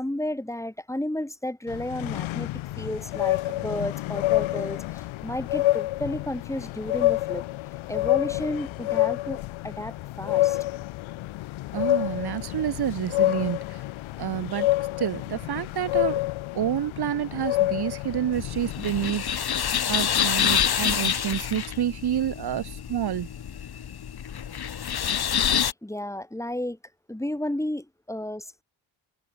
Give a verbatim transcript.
somewhere that animals that rely on magnetic fields like birds or turtles might get totally confused during a flip. Evolution would have to adapt fast. Oh, natural is a resilient. Uh, but still, the fact that our own planet has these hidden mysteries beneath our planets and oceans makes me feel uh, small. Yeah, like we only uh,